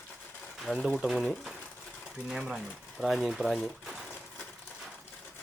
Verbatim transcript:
രണ്ട് കൂട്ടം കുഞ്ഞ്, പിന്നെയും പ്രാഞ്ഞി പ്രാഞ്ഞി പ്രാഞ്ഞി